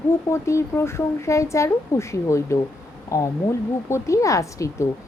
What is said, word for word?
ভূপতির প্রশংসায় চারু খুশি হইল। অমল ভূপতির আশ্রিত,